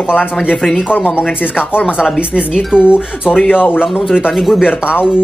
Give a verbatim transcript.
Kolan sama Jeffrey Nicole ngomongin Siska Cole masalah bisnis gitu. Sorry ya, ulang dong ceritanya gue biar tahu.